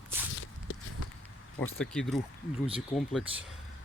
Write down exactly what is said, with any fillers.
Ось такий, друзі, комплекс